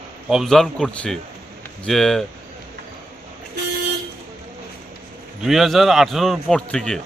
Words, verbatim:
observe করছি যে দুই হাজার আঠেরোর পর থেকে